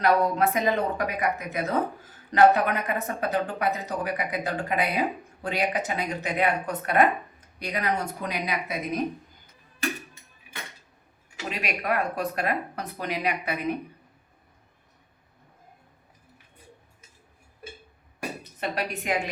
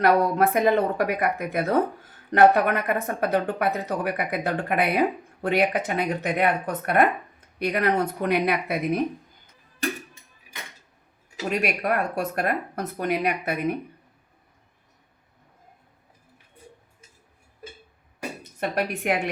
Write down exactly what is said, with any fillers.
ನಾವು ಮಸಾಲೆ ಎಲ್ಲ ಹುರ್ಕೋಬೇಕಾಗ್ತೈತೆ. ಅದು ನಾವು ತಗೊಳಕ್ಕಾರ ಸ್ವಲ್ಪ ದೊಡ್ಡ ಪಾತ್ರೆ ತೊಗೋಬೇಕಾಗ್ತೈತೆ, ದೊಡ್ಡ ಕಡಾಯಿ ಹುರಿಯೋಕೆ ಚೆನ್ನಾಗಿರ್ತದೆ. ಅದಕ್ಕೋಸ್ಕರ ಈಗ ನಾನು ಒಂದು ಸ್ಪೂನ್ ಎಣ್ಣೆ ಹಾಕ್ತಾಯಿದ್ದೀನಿ. ಹುರಿಬೇಕು, ಅದಕ್ಕೋಸ್ಕರ ಒಂದು ಸ್ಪೂನ್ ಎಣ್ಣೆ ಹಾಕ್ತಾಯಿದ್ದೀನಿ. ಸ್ವಲ್ಪ ಬಿಸಿ ಆಗಲಿ.